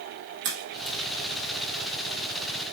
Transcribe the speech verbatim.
(no speech)